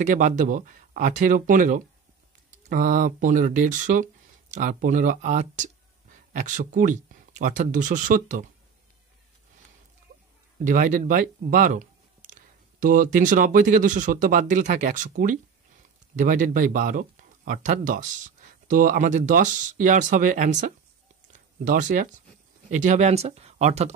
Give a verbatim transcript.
থেকে বাদ দেব আঠেরো পনেরো পনেরো দেড়শো আর পনেরো আট একশো কুড়ি অর্থাৎ দুশো সত্তর ডিভাইডেড বাই বারো। তো তিনশো নব্বই থেকে দুশো সত্তর বাদ দিলে থাকে একশো কুড়ি ডিভাইডেড বাই বারো অর্থাৎ দশ। তো আমাদের দশ ইয়ার্স হবে অ্যান্সার, দশ ইয়ার্স এটি হবে অ্যান্সার। অর্থাৎ